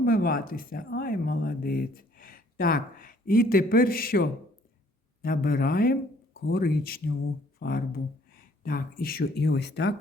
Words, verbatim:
Вмиватися. Ай, молодець. Так, і тепер що? Набираємо коричневу фарбу. Так, і що? І ось так